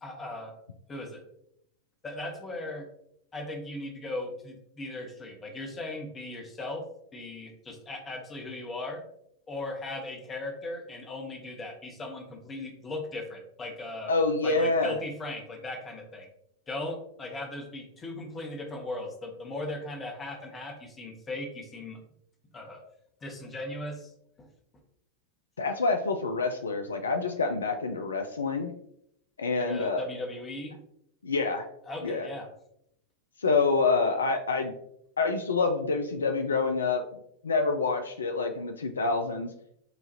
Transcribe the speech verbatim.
uh, uh, who is it? That, that's where I think you need to go to the other extreme. Like you're saying, be yourself, be just a- absolutely who you are, or have a character and only do that. Be someone completely, look different, like uh, oh, yeah. like, like Filthy Frank, like that kind of thing. Don't like have those be two completely different worlds. The, the more they're kind of half and half, you seem fake, you seem uh, disingenuous. That's why I feel for wrestlers. Like I've just gotten back into wrestling, and uh, W W E. Yeah. Okay. Yeah. yeah. So uh, I, I I used to love W C W growing up. Never watched it like in the two thousands,